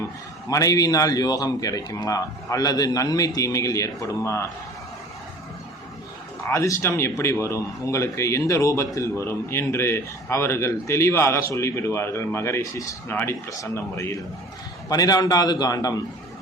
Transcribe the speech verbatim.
மனைவியினால் யோகம் கிடைக்குமா அல்லது நன்மை தீமைகள் ஏற்படுமா? அதிர்ஷ்டம் எப்படி வரும், உங்களுக்கு எந்த ரூபத்தில் வரும் என்று அவர்கள் தெளிவாக சொல்லிவிடுவார்கள் மகரிஷி நாடி பிரசன்ன முறையில். பன்னிரெண்டாவது காண்டம்